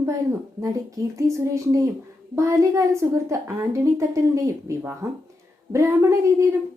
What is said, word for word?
ായിരുന്നു നടി കീർത്തി സുരേഷിന്റെയും ബാല്യകാല സുഹൃത്ത് ആന്റണി തട്ടലിന്റെയും വിവാഹം. ബ്രാഹ്മണ രീതിയിലും